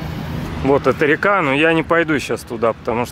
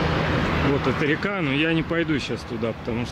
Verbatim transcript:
Вот эта река, но я не пойду сейчас туда, потому что